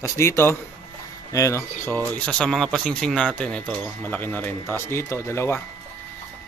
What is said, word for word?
Tapos dito, ayan o. So, isa sa mga pasingsing natin, ito, malaki na rin. Tapos dito, dalawa.